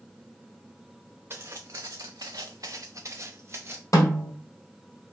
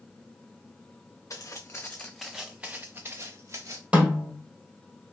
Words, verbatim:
(no speech)